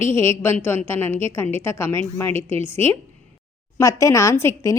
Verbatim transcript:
ಹೇಗೆ ಬಂತು ಅಂತ ನನಗೆ ಖಂಡಿತ ಕಮೆಂಟ್ ಮಾಡಿ ತಿಳಿಸಿ. ಮತ್ತು ನಾನು ಸಿಗ್ತೀನಿ